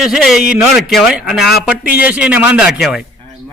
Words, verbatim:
છે એ નર કહેવાય અને આ પટ્ટી જે છે એને માંદા કહેવાય.